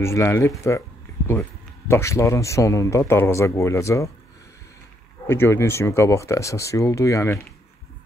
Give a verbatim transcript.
düzlənilib və bu daşların sonunda darvaza qoyulacaq. Və gördüyünüz kimi qabaqda əsas yoldur, yəni